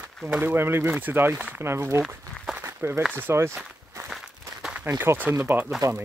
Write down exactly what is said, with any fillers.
Got my little Emily with me today. She's going to have a walk, bit of exercise, and Cotton the, bu the bunny.